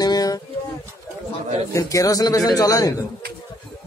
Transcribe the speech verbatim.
kerosene बेसन चलानी तो